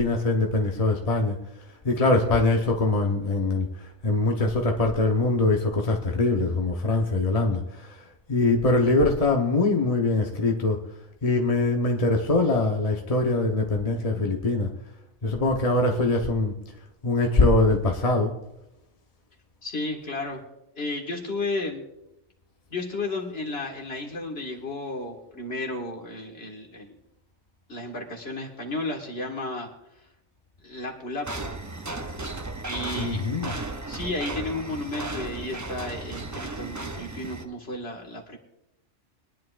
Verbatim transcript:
se independizó de España. Y claro, España hizo como en, en, en muchas otras partes del mundo, hizo cosas terribles, como Francia y Holanda. Y, pero el libro está muy, muy bien escrito y me, me interesó la, la historia de la independencia de Filipinas. Yo supongo que ahora eso ya es un, un hecho del pasado. Sí, claro. Eh, yo estuve, yo estuve don- en la, en la isla donde llegó primero eh, el- el- las embarcaciones españolas, se llama Lapu-Lapu. Y Ujú. sí, ahí tienen un monumento y ahí está eh, escrito en filipino cómo fue la, la primera